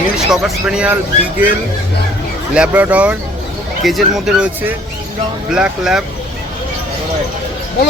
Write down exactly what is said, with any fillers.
English cover স্প্যানিয়াল, বিগেল, Labrador, কেজের মধ্যে রয়েছে black lab.